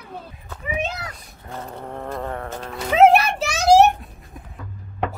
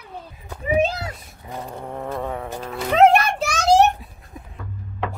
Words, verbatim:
Hurry up! Hurry up, Daddy!